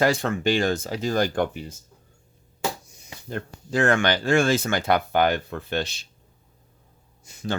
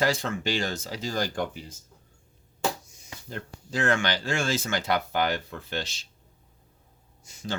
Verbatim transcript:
aside from betas, I do like guppies. They're they're on my they're at least in my top five for fish. Number